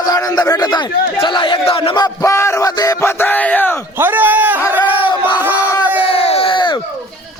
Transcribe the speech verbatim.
आनंद भेटत आहे. चला एकदा नमः पार्वती पतये हर हर महादेव.